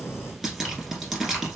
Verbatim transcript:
(no speech)